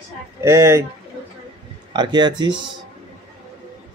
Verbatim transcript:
এই আর কে আছিস?